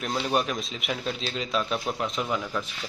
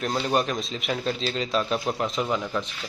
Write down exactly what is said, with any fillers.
Payment लगवा के हमें स्लिप सेंड कर दिया करें ताकि आपका पार्सल रवाना कर सकें।